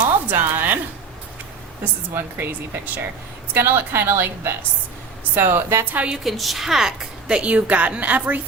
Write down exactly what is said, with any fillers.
all done, this is one crazy picture. It's gonna look kind of like this. So that's how you can check that you've gotten everything.